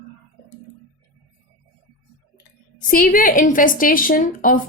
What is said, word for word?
Severe infestation of